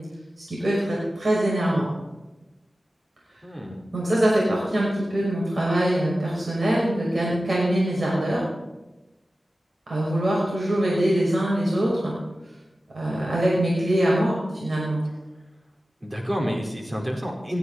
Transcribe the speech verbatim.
ce qui peut être très énervant. Donc ça, ça fait partie un petit peu de mon travail, heu, personnel, de cal calmer mes ardeurs, à vouloir toujours aider les uns les autres, heu, avec mes clés à moi, finalement. D'accord, mais c'est c'est intéressant.